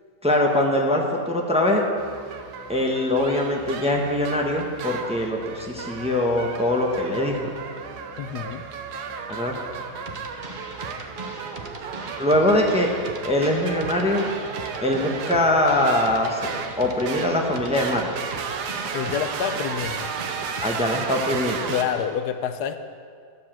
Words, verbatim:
Claro, cuando él va al futuro otra vez, él obviamente ya es millonario porque el otro sí siguió todo lo que le dijo. Uh-huh. Luego de que él es millonario, él busca oprimir a la familia de Mark. Pues ya la está oprimiendo. Ah, ya la está oprimiendo. Claro, lo que pasa es